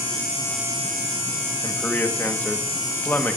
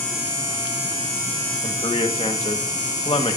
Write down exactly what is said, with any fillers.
and Korea Center, Fleming.